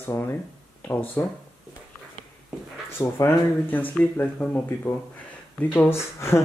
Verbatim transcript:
Sony also. So finally we can sleep like normal people, because